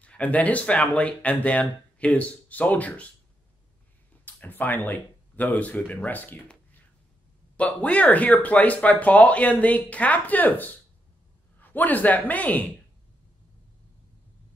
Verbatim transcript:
and then his family, and then his soldiers, and finally those who had been rescued. But we are here placed by Paul in the captives. What does that mean?